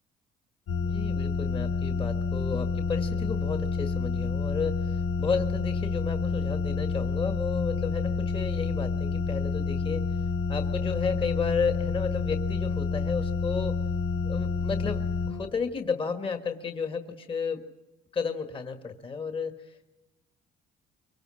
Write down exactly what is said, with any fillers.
जी, बिल्कुल, मैं आपकी बात को आपकी परिस्थिति को बहुत अच्छे से समझ गया हूँ और बहुत ज़्यादा देखिए जो मैं आपको सुझाव देना चाहूँगा वो मतलब है ना कुछ यही बात है कि पहले तो देखिए आपको जो है कई बार है ना मतलब व्यक्ति जो होता है उसको अ, मतलब होता है ना कि दबाव में आकर के जो है कुछ कदम उठाना पड़ता है और